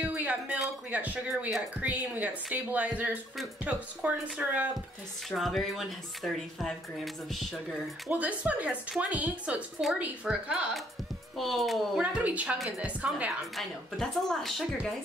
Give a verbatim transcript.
We got milk, we got sugar, we got cream, we got stabilizers, fructose corn syrup. The strawberry one has thirty-five grams of sugar. Well, this one has twenty, so it's forty for a cup. Oh. We're not gonna be chugging this, calm no, down. I know, but that's a lot of sugar, guys.